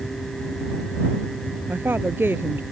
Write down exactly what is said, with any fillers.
My father gave him